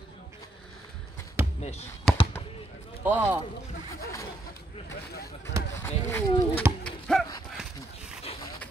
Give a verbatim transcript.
beş. Aa.